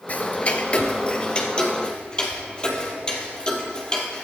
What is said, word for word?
(no speech)